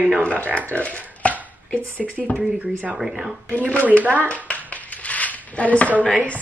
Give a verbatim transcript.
You know I'm about to act up. It's sixty-three degrees out right now. Can you believe that? That is so nice.